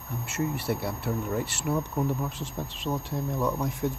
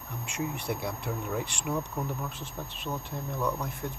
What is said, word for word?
I'm sure you think I'm turning the right snob going to Marks and Spencer's all the time. A lot of my food's